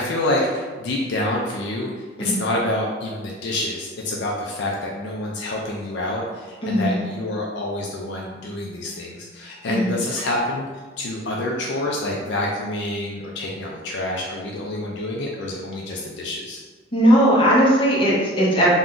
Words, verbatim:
I feel like deep down for you, it's Mhm. not about even the dishes. It's about the fact that no one's helping you out and that Mhm. you're always the one doing these things. And does Mhm. this happen to other chores like vacuuming or taking out the trash? Are you the only one doing it or is it only just the dishes? No, honestly, it's it's